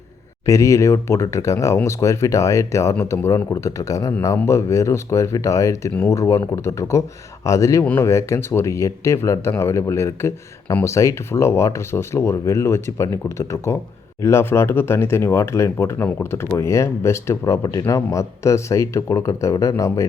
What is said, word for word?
பெரிய லேஅவுட் போட்டுட்ருக்காங்க. அவங்க ஸ்கொயர் ஃபீட் ஆயிரத்தி அறநூற்றம்பது ரூபான்னு கொடுத்துட்ருக்காங்க. நம்ம வெறும் ஸ்கொயர் ஃபீட் ஆயிரத்தி நூறுரூவான்னு கொடுத்துட்ருக்கோம். அதுலேயும் இன்னும் வேக்கன்ஸ் ஒரு எட்டே ஃப்ளாட் தாங்க அவைலபிள் இருக்குது. நம்ம சைட்டு ஃபுல்லாக வாட்டர் சோர்ஸில் ஒரு வெல் வச்சு பண்ணி கொடுத்துட்ருக்கோம். எல்லா ஃப்ளாட்டுக்கும் தனித்தனி வாட்டர் லைன் போட்டு நம்ம கொடுத்துட்ருக்கோம். ஏன் பெஸ்ட்டு ப்ராப்பர்ட்டினா மற்ற சைட்டு கொடுக்கறத விட நம்ம